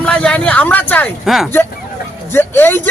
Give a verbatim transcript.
মামলা যায়নি। আমরা চাই যে এই